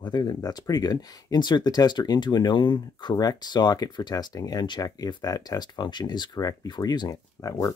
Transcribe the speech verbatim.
other than that's pretty good. Insert the tester into a known correct socket for testing and check if that test function is correct before using it. That works.